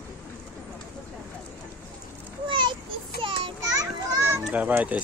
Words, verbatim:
Давайте